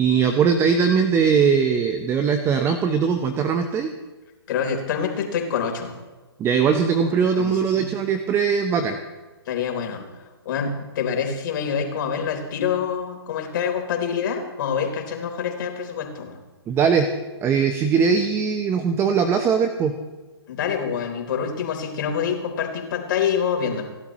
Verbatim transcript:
Y acuérdate ahí también de, de ver la esta de RAM, porque tú con cuántas RAM estás ahí. Creo que actualmente estoy con ocho. Ya, igual si te compré otro módulo de hecho en AliExpress, bacán. Estaría bueno. Bueno, ¿te parece si me ayudáis como a verlo al tiro, como el tema de compatibilidad? Como a ir cachando mejor el tema del presupuesto. Dale, eh, si queréis nos juntamos en la plaza a ver, pues. Dale, pues bueno, y por último, si es que no podéis compartir pantalla y vamos viendo.